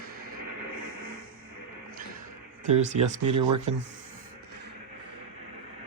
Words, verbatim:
There's the S meter working.